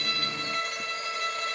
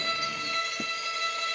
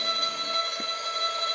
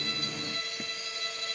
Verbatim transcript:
(no speech)